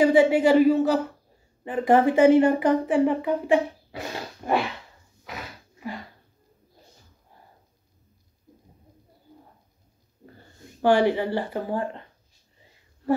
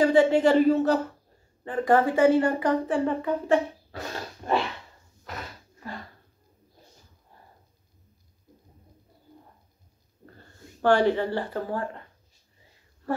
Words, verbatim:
بدأ قالوا ينقف نركب تاني نركب تاني نركب تاني مالي الله تمر